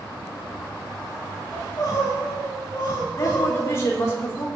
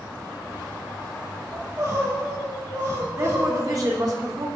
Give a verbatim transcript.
Therefore, the vision was profound.